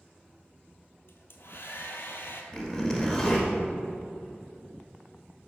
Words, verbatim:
(no speech)